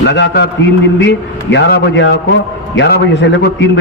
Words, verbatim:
लगातार तीन दिन भी ग्यारह बजे आओ, ग्यारह बजे से लेकर तीन